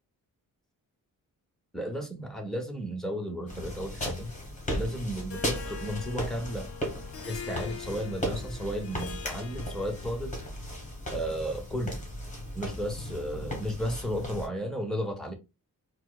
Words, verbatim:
لا لازم لازم نزود المرتبات أول حاجة، ولازم نحط منظومة كاملة بحيث تعالج سواء المدرسة سواء المعلم سواء الطالب، آه كله، مش بس آه مش بس نقطة معينة ونضغط عليه.